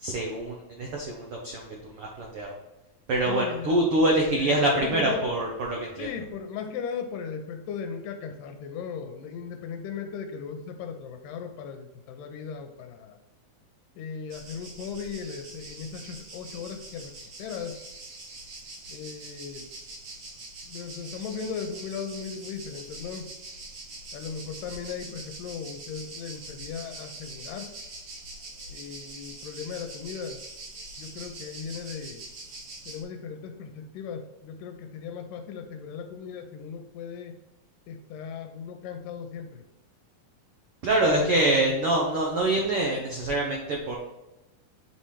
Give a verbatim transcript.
según, en esta segunda opción que tú me has planteado. Pero bueno, tú, tú elegirías la primera por, por lo que entiendo. Sí, por, más que nada por el efecto de nunca cansarte, ¿no? Independientemente de que lo uses para trabajar o para disfrutar la vida o para eh, hacer un hobby en, ese, en esas ocho horas que recuperas, eh, los estamos viendo de muy lados muy, muy diferentes, ¿no? A lo mejor también ahí, por ejemplo, a usted le gustaría asegurar el problema de la comida. Yo creo que ahí viene de, tenemos diferentes perspectivas. Yo creo que sería más fácil asegurar la comida si uno puede estar no cansado siempre. Claro, es que no, no, no viene necesariamente por,